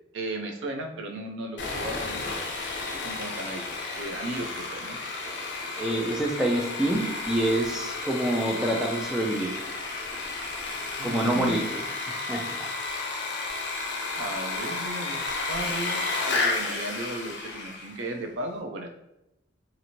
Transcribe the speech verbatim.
Eh, me suena, pero no, no lo he jugado, no sé cómo están ahí. Eh, amigos que son, ¿no? Eh, ese está en Steam y es como tratar de sobrevivir, como no morir. A ver, vale. Eh, bueno, ya luego lo checo. ¿Qué es de pago o gratis?